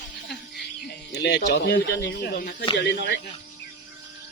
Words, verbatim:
Để lên chó thêm. Cho nên không được nó khơi giờ lên nó đấy.